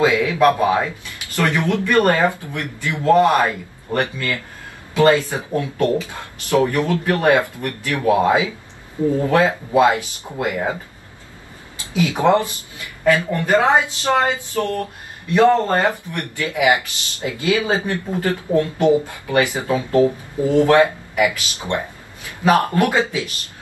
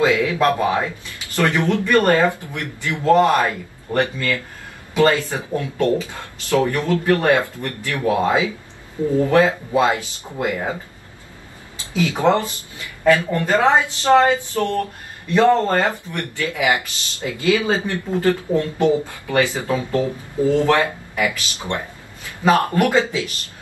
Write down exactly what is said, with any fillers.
bye-bye. So you would be left with dy. Let me place it on top. So you would be left with dy over y squared equals, and on the right side, so you're left with dx. Again, let me put it on top, place it on top over x squared. Now, look at this.